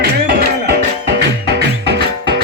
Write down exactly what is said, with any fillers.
(no speech)